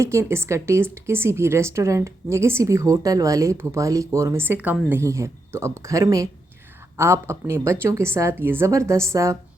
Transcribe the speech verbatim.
लेकिन इसका टेस्ट किसी भी रेस्टोरेंट या किसी भी होटल वाले भोपाली कौरमे से कम नहीं है। तो अब घर में आप अपने बच्चों के साथ ये ज़बरदस्त सा